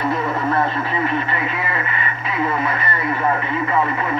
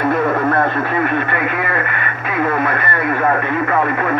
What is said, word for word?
Massachusetts, take care. T-Roll, my tag is out there. You probably putting